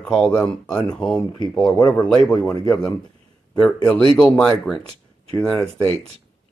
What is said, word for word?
call them unhomed people or whatever label you want to give them. They're illegal migrants to the United States.